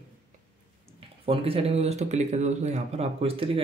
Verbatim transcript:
phone की setting में दोस्तों क्लिक करते हो दोस्तों यहाँ पर आपको इस तरीके